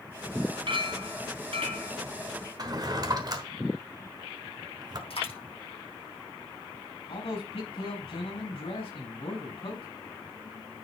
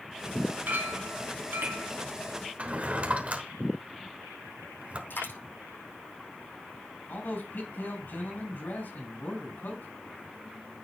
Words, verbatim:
All those pigtailed gentlemen dressed in border coats